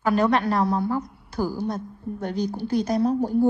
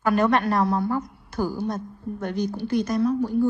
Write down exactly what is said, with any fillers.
Còn nếu bạn nào mà móc thử, mà bởi vì cũng tùy tay móc mỗi người